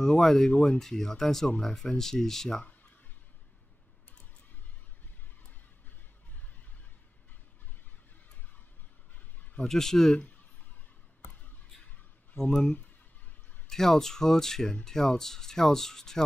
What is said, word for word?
额外的一个问题啊，但是我们来分析一下。好，就是我们跳车前跳跳跳。